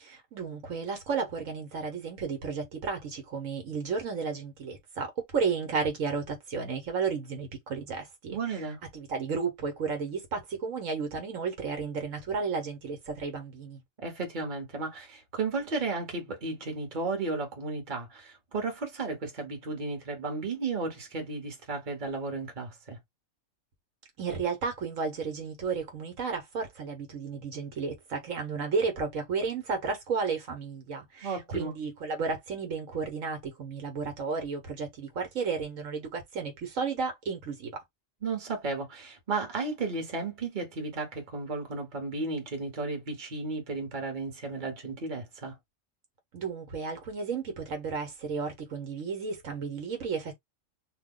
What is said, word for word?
Dunque, la scuola può organizzare ad esempio dei progetti pratici come il giorno della gentilezza oppure incarichi a rotazione che valorizzino i piccoli gesti. Buona idea. Attività di gruppo e cura degli spazi comuni aiutano inoltre a rendere naturale la gentilezza tra i bambini. Effettivamente, ma coinvolgere anche i, b- i genitori o la comunità può rafforzare queste abitudini tra i bambini o rischia di distrarre dal lavoro in classe? In realtà coinvolgere genitori e comunità rafforza le abitudini di gentilezza, creando una vera e propria coerenza tra scuola e famiglia. Ottimo. Quindi collaborazioni ben coordinate come laboratori o progetti di quartiere rendono l'educazione più solida e inclusiva. Non sapevo, ma hai degli esempi di attività che coinvolgono bambini, genitori e vicini per imparare insieme la gentilezza? Dunque, alcuni esempi potrebbero essere orti condivisi, scambi di libri e feste